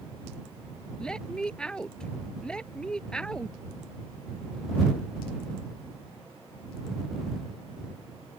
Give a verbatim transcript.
Let me out! Let me out!